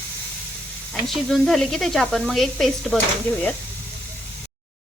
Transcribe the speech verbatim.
आणि शिजून झाले की त्याची आपण मग एक पेस्ट बनवून घेऊयात.